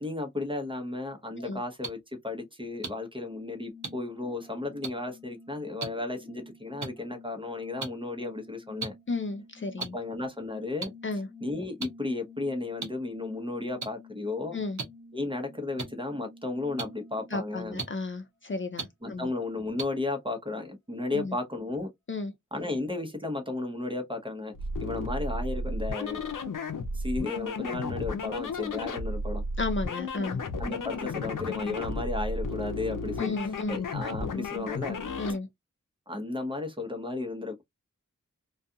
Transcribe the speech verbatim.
நீங்க அப்படிலாம் இல்லாம, அந்த ம். காச வச்சு படிச்சு, வாழ்க்கையில முன்னேறி இப்போ இவ்ளோ சம்பளத்துல நீங்க வேலை செய்றீங்கன்னா, வே வேலை செஞ்சுட்டு இருக்கீங்கன்னா, அதுக்கு என்ன காரணம்? நீங்க தான் முன்னோடி அப்படி சொல்லி சொன்னேன். ம். சரி. அப்ப எங்க அண்ணா சொன்னாரு, அ. "நீ இப்படி எப்படி என்னைய வந்து இன்னும் முன்னோடியா பார்க்கிறியோ, ம். நீ நடக்கிறத வச்சு தான் மத்தவங்களும் உன்ன அப்படி பார்ப்பாங்க. பாப்பாங்க. ஆ சரிதான். ஆமா. மத்தவங்கள உன்ன முன்னோடியா பார்க்குறாங்க. முன்னாடியே ம். பார்க்கணும். ம். ஆனா எந்த விஷயத்துல மத்தவங்க உன்ன முன்னோடியா பார்க்குறாங்க? இவன மாரி ஆயிரம் இந்த சி கொஞ்ச நாள் முன்னாடி ஒரு படம் வந்துச்சே, டிராகன் ஒரு படம். ஆமாங்க. ஆ. அந்த படத்துல சொல்லுவாங்க தெரியுமா? இவன மாரி ஆயிறக்கூடாது அப்படி சொல்லி ம். எ ம். ஆ அப்படி சொல்லுவாங்கல்ல. ம். அந்த மாரி சொல்ற மாரி இருந்துற